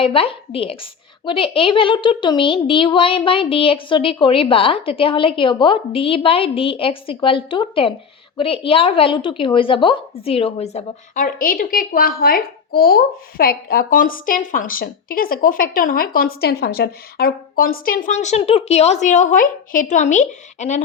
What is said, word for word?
by dx গতে এই ভ্যালুটো তুমি dy by dx যদি কৰিবা তেতিয়া হলে কি হ'ব d by dx = ten গতে ইয়াৰ ভ্যালুটো কি হৈ যাব zero হৈ যাব আৰু এইটোকে কোৱা হয় co-constant function ঠিক আছে co-factor নহয় constant function আৰু constant function টো কিয় zero হয় হেতু আমি এনে